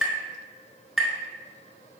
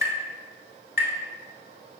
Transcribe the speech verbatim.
(no speech)